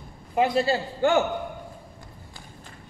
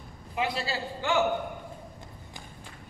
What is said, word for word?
Five seconds, go!